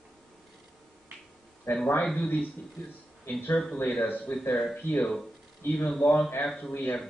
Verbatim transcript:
Then why do these teachers interpolate us with their appeal even long after we have